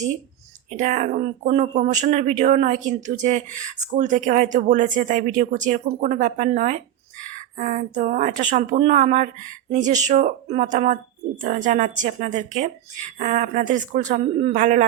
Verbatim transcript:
এটা কোনো প্রমোশনের ভিডিও নয়, কিন্তু যে স্কুল থেকে হয়তো বলেছে তাই ভিডিও করছি এরকম কোনো ব্যাপার নয়। তো এটা সম্পূর্ণ আমার নিজস্ব মতামত জানাচ্ছি আপনাদেরকে। আপনাদের স্কুল ভালো